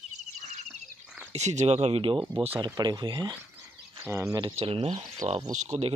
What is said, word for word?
इसी जगह का वीडियो बहुत सारे पड़े हुए हैं मेरे चैनल में, तो आप उसको देख